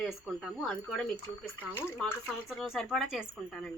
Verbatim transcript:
చేసుకుంటాము, అవి కూడా మీకు చూపిస్తాము. మాకు సంవత్సరం సరిపడా చేసుకుంటానండి.